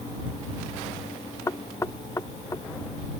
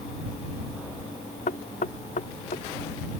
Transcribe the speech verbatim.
(no speech)